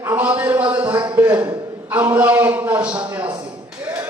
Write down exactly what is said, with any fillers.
আমাদের মাঝে থাকবেন, আমরাও আপনার সাথে আছি।